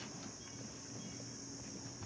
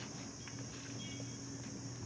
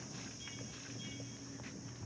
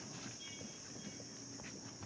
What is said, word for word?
(no speech)